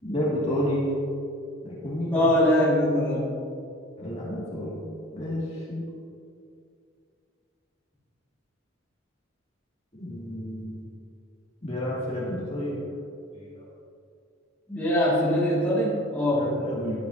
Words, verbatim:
لعب إيطالي. هيكون مين اه طيب؟ لاعب ايطالي. لاعب إيطالي. ماشي. مم. بيلعب في نادي إيطالي. بيلعب في نادي ايطالي اه. حلو أوي.